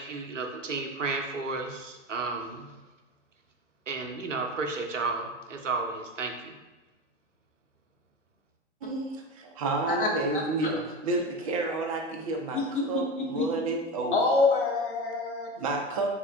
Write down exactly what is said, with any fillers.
you, you know, continue praying for us. Um, and, you know, I appreciate y'all as always. Thank you. Hallelujah. Mister Carol, I can hear my cup running over. My cup